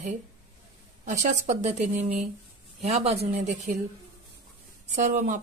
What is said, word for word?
आहे। अशाच पद्धतीने मी ह्या बाजूने देखील सर्व माप